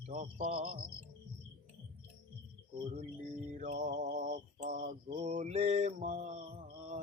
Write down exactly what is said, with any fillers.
দফা করলি রফা গোলে মা